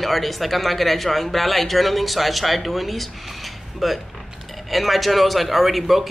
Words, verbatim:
artist. Like, I'm not good at drawing, but I like journaling, so I tried doing these. But and my journal is like already broken.